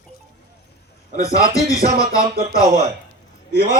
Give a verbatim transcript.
અને સાચી દિશામાં કામ કરતા હોય એવા